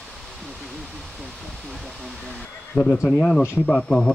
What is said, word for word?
Debreceni János hibátlan